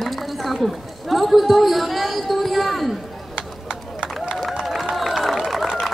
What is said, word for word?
Satu. Logo Lionel Durian.